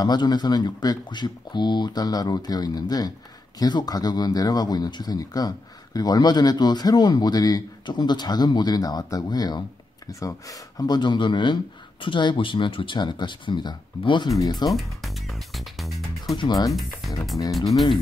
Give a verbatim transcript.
아마존에서는 육백구십구 달러로 되어 있는데 계속 가격은 내려가고 있는 추세니까, 그리고 얼마 전에 또 새로운 모델이 조금 더 작은 모델이 나왔다고 해요. 그래서 한 번 정도는 투자해 보시면 좋지 않을까 싶습니다. 무엇을 위해서? 소중한 여러분의 눈을 위해서.